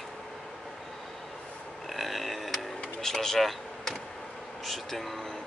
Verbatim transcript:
Myślę, że przy tym